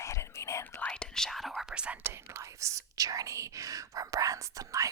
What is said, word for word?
hidden meaning, light and shadow representing life's journey from Bran's The Night